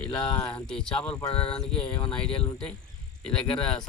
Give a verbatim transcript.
ఇలా అంటే చేపలు పడడానికి ఏమైనా ఐడియాలు ఉంటే నీ దగ్గర